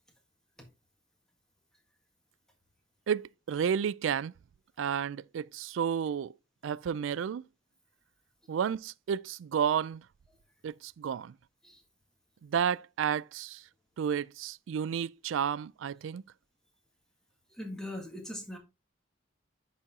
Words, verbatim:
It really can, and it's so ephemeral. Once it's gone, it's gone. That adds to its unique charm, I think. It does. It's a snap